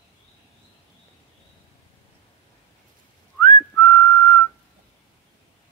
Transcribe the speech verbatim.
(no speech)